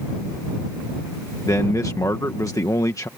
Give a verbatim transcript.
Then Miss Margaret was the only child.